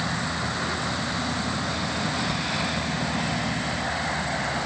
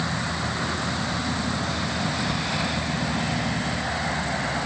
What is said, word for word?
(no speech)